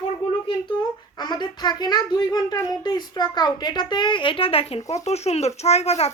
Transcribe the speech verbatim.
কাপড়গুলো কিন্তু আমাদের থাকে না, দুই ঘন্টার মধ্যে স্টক আউট। এটাতে এটা দেখেন কত সুন্দর, ছয় গজ